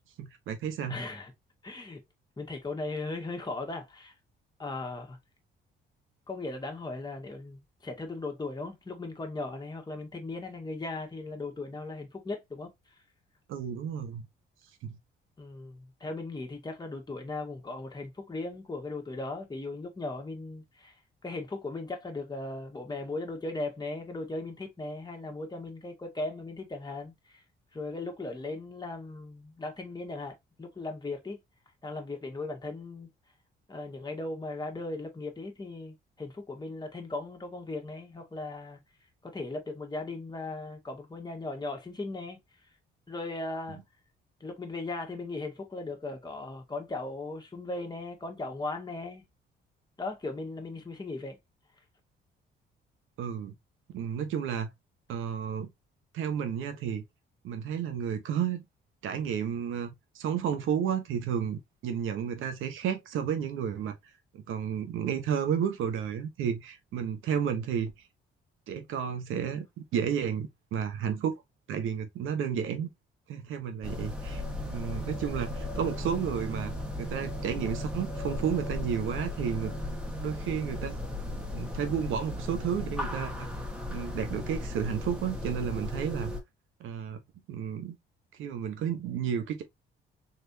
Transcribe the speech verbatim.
Bạn thấy sao? Mình thấy câu này hơi hơi khó ta. Ờ, có nghĩa là đang hỏi là nếu xét theo từng độ tuổi đúng không? Lúc mình còn nhỏ này hoặc là mình thanh niên hay là người già thì là độ tuổi nào là hạnh phúc nhất đúng không? Ừ, đúng rồi. Ừm, theo mình nghĩ thì chắc là độ tuổi nào cũng có một hạnh phúc riêng của cái độ tuổi đó. Ví dụ như lúc nhỏ mình, cái hạnh phúc của mình chắc là được ờ, bố mẹ mua cho đồ chơi đẹp nè, cái đồ chơi mình thích nè, hay là mua cho mình cái que kem mà mình thích chẳng hạn. Rồi cái lúc lớn lên làm đang thanh niên chẳng hạn, lúc làm việc đi, đang làm việc để nuôi bản thân, ờ, những ngày đầu mà ra đời lập nghiệp đi thì hạnh phúc của mình là thành công trong công việc này, hoặc là có thể lập được một gia đình và có một ngôi nhà nhỏ nhỏ xinh xinh này. Rồi à, lúc mình về già thì mình nghĩ hạnh phúc là được ờ, có con cháu sum vầy nè, con cháu ngoan nè. Đó, kiểu mình là mình mình suy nghĩ vậy. Ừ, ừ, nói chung là ờ, theo mình nha thì mình thấy là người có trải nghiệm ờ, sống phong phú á, thì thường nhìn nhận người ta sẽ khác so với những người mà còn ngây thơ mới bước vào đời á. Thì mình theo mình thì trẻ con sẽ dễ dàng mà hạnh phúc tại vì người- nó đơn giản. Theo mình là vậy. Ừ, nói chung là có một số người mà người ta trải nghiệm sống phong phú người ta nhiều quá thì người, đôi khi người ta phải buông bỏ một số thứ để người ta ừ, đạt được cái sự hạnh phúc á, cho nên là mình thấy là ờ, ừm, khi mà mình có nhiều cái